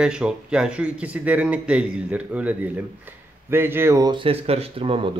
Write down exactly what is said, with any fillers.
threshold, yani şu ikisi derinlikle ilgilidir, öyle diyelim. V C O ses karıştırma modu.